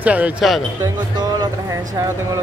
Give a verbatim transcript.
Charo, Charo. Tengo todos los trajes de Charo, tengo los